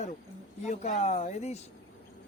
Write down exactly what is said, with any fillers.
ఈ యొక్క ఇది